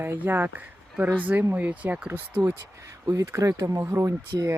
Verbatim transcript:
як перезимують, як ростуть у відкритому ґрунті